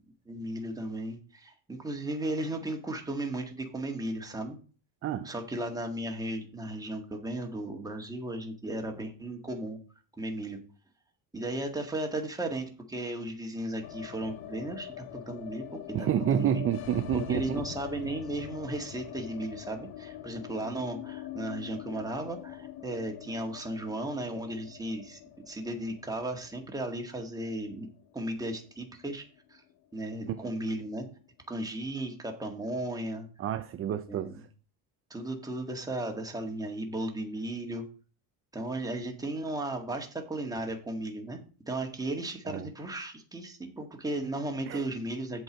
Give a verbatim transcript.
Tem milho também. Inclusive, eles não têm costume muito de comer milho, sabe? Ah, Só que lá na minha re... na região que eu venho, do Brasil, a gente era bem comum comer milho. E daí até foi até diferente, porque os vizinhos aqui foram ver, né? Oxe, tá plantando milho, por que tá plantando milho? Porque eles não sabem nem mesmo receitas de milho, sabe? Por exemplo, lá no, na região que eu morava, eh, tinha o São João, né? Onde a gente se, se dedicava sempre ali fazer comidas típicas, né? Com milho, né? Tipo canjica, pamonha, nossa, que gostoso. tudo, tudo dessa, dessa linha aí, bolo de milho. Então a a gente tem uma vasta culinária com milho, né? Então aqui eles ficaram É. tipo, "Oxe, que se... porque normalmente os milhos aqui